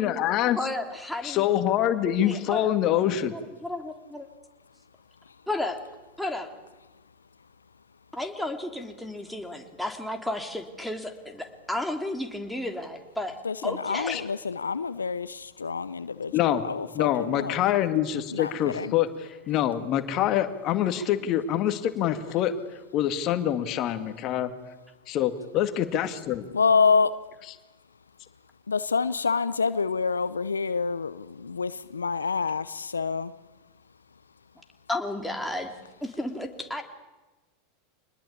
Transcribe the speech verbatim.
ass so hard that you fall in the ocean. Hold up, hold up, hold up. Hold up. How you gonna kick him to New Zealand? That's my question, because I don't think you can do that, but listen, okay. I'm, listen, I'm a very strong individual. No, no, Micaiah needs to stick her foot. No, Micaiah, I'm gonna stick your, I'm gonna stick my foot where the sun don't shine, Micaiah. So let's get that started. Well, the sun shines everywhere over here with my ass, so. Oh God. I